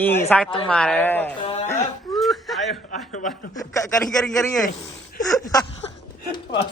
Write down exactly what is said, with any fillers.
ਨੀ ਸਖਤ ਮਾਰ ਆਇਓ ਆਇਓ ਕਰੀ ਕਰੀ ਕਰੀ